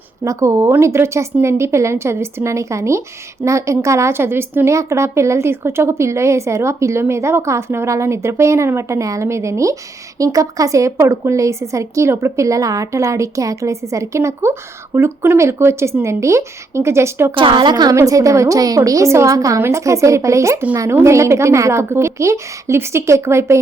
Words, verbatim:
నాకు నిద్ర వచ్చేస్తుందండి పిల్లల్ని చదివిస్తున్నానే కానీ నా ఇంకా అలా చదివిస్తూనే అక్కడ పిల్లలు తీసుకొచ్చి ఒక పిల్లో వేశారు. ఆ పిల్లో మీద ఒక హాఫ్ అన్ అవర్ అలా నిద్రపోయాను అనమాట నేల మీదని. ఇంకా కాసేపు పడుకుని లేసేసరికి లోపల పిల్లలు ఆటలాడి కేకలు వేసేసరికి నాకు ఉలుక్కున మెలకు వచ్చేసిందండి. ఇంకా జస్ట్ ఒక చాలా కామెంట్స్ అయితే వచ్చాయండి. సో ఆ కామెంట్స్ అయితే రిప్లై ఇస్తున్నాను. మేకప్కి లిప్స్టిక్ ఎక్కువైపోయింది